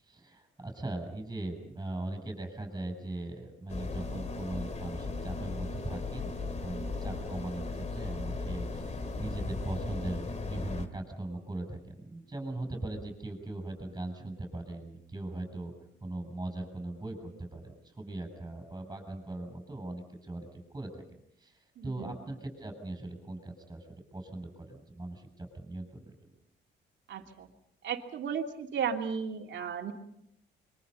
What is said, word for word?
আচ্ছা, এই যে আ অনেকে দেখা যায় যে মানে যখন কোনো মানসিক চাপের মধ্যে থাকেন, তখন চাপ কমানোর ক্ষেত্রে অনেকে নিজেদের পছন্দের বিভিন্ন কাজকর্ম করে থাকেন। যেমন হতে পারে যে কেউ, কেউ হয়তো গান শুনতে পারেন, কেউ হয়তো কোনো মজার কোনো বই পড়তে পারেন, ছবি আঁকা বা বাগান করার মতো অনেক কিছু অনেকে করে থাকে। তো হুম। আপনার ক্ষেত্রে আপনি আসলে কোন কাজটা আসলে পছন্দ করেন যে মানসিক চাপটা নিয়ন্ত্রণের জন্য? আচ্ছা। এক তো বলেছি যে আমি আ